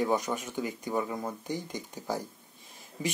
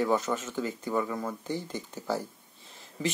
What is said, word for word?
বসবাসরত ব্যক্তিবর্গের মধ্যেই দেখতে পাই।